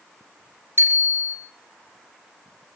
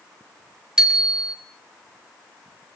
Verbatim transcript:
(no speech)